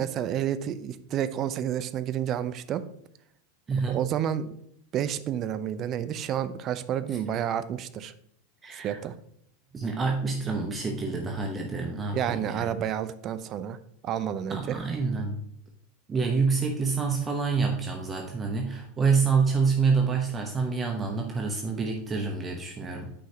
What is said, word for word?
Mesela ehliyeti direkt on sekiz yaşına girince almıştım. O Aha. zaman beş bin lira mıydı neydi? Şu an kaç para bilmiyorum. Bayağı artmıştır fiyata. Yani artmıştır ama bir şekilde de hallederim. Ne yapayım Yani yani. arabayı aldıktan sonra almadan önce. Aynen. Ya yüksek lisans falan yapacağım zaten hani. O esnada çalışmaya da başlarsam bir yandan da parasını biriktiririm diye düşünüyorum.